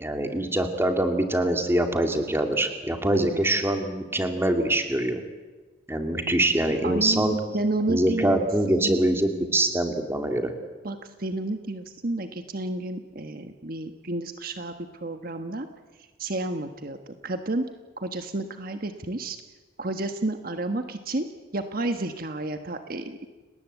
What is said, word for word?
Yani icatlardan bir tanesi yapay zekadır. Yapay zeka şu an mükemmel bir iş görüyor. Yani müthiş. Yani Ay, insan sen onu zekasını diyorsun. geçebilecek bir sistemdir bana göre. Bak sen onu diyorsun da geçen gün e, bir gündüz kuşağı bir programda şey anlatıyordu. Kadın kocasını kaybetmiş. Kocasını aramak için yapay zekaya ta- e,